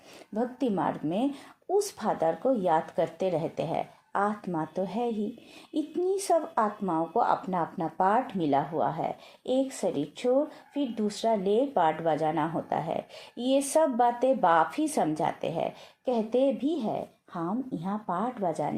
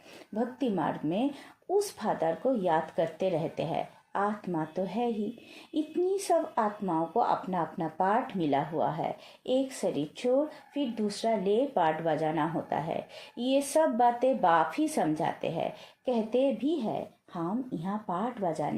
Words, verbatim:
भक्ति मार्ग में उस फादर को याद करते रहते हैं। आत्मा तो है ही, इतनी सब आत्माओं को अपना अपना पार्ट मिला हुआ है। एक शरीर छोड़ फिर दूसरा ले पार्ट बजाना होता है। ये सब बातें बाप ही समझाते हैं, कहते भी है हम यहाँ पार्ट बजाने